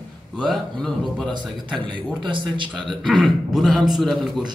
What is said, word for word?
va uni ro'parasidagi tanglayga o'rtasidan chiqadi. Buni ham suratini ko'rish